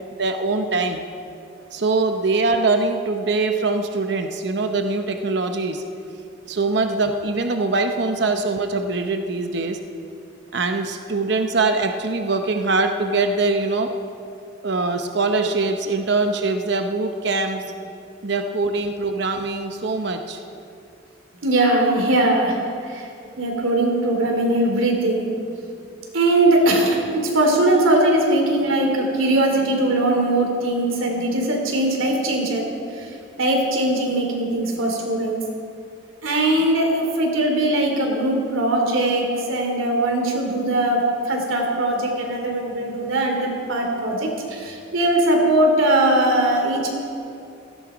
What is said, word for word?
their own time. So they are learning today from students, you know, the new technologies. So much, the even the mobile phones are so much upgraded these days, and students are actually working hard to get their, you know, uh, scholarships, internships, their boot camps, their coding, programming, so much. Yeah, yeah, yeah, coding, programming, everything. And it's for students also it is making like a curiosity to learn more things, and it is a change, life changer, life changing making things for students. And if it will be like a group projects, and uh, one should do the first half project, another one will do the other part projects. They will support uh, each